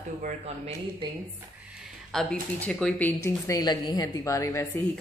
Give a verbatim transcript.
to work on many things. अभी पीछे कोई पेंटिंग्स नहीं लगी हैं, दीवारें वैसे ही